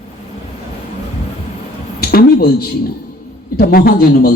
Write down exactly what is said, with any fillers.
আমি বলছি না, এটা মহাজন বল।